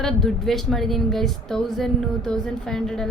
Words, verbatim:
ದುಡ್ಡು ವೇಸ್ಟ್ ಮಾಡಿದ್ದೀನಿ guys. Thousand thousand five hundred